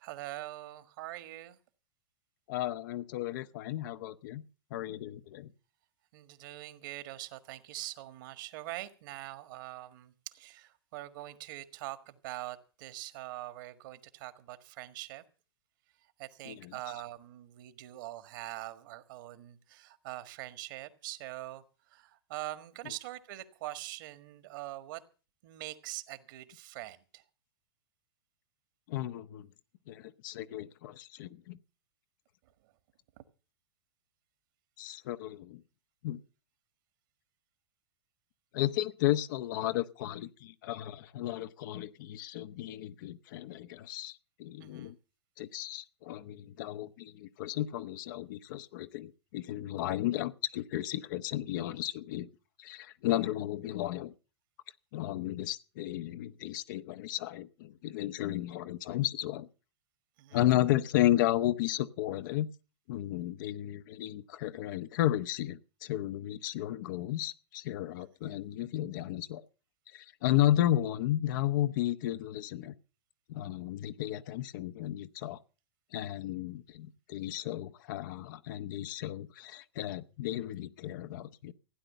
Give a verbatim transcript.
Hello, how are you? Uh, I'm totally fine. How about you? How are you doing today? I'm doing good also. Thank you so much. So right now, um, we're going to talk about this. Uh, we're going to talk about friendship. I think Yes. um, we do all have our own uh, friendship. So I'm gonna Mm. start with a question. Uh, what makes a good friend? Mhm. Yeah, it's a great question. So, mm, I think there's a lot of quality, uh, a lot of qualities of being a good friend, I guess. You Mm-hmm. know, takes, I mean, that will be, first and foremost, that will be trustworthy. You can rely on them to keep your secrets and be honest with you. Another one will be loyal. Um, this, they, they stay by your side, even during hard times as well. Mm-hmm. Another thing that will be supportive, mm, they really encour- uh, encourage you to reach your goals, cheer up when you feel down as well. Another one that will be good listener. Um, they pay attention when you talk, and they show how, and they show that they really care about you.